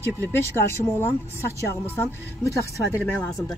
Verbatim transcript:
cibli beş qarışımı olan saç yağımızdan mütləq istifadə etmək lazımdır.